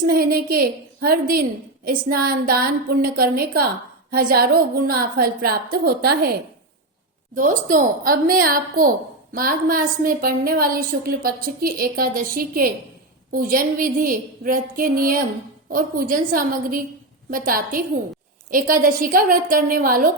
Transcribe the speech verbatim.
इस महीने के हर दिन स्नान दान पुण्य करने का हजारों गुना फल प्राप्त होता है। दोस्तों, अब मैं आपको माघ मास में पड़ने वाली शुक्ल पक्ष की एकादशी के पूजन विधि, व्रत के नियम और पूजन सामग्री बताती हूँ। एकादशी का व्रत करने वालों